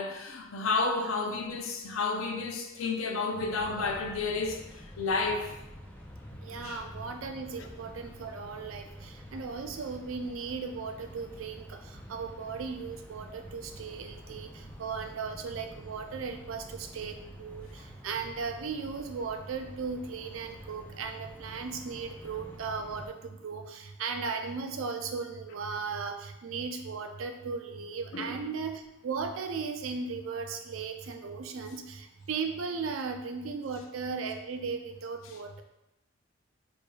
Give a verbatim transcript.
how how we will how we will think about without water there is life. Yeah, water is important for all life, and also we need water to drink. Our body use water to stay healthy, oh, and also like water help us to stay cool. And uh, we use water to clean and cook, and the plants need grow, uh, water to grow, and animals also uh, needs water to live. And uh, water is in rivers, lakes, and oceans. People uh, drinking water every day without water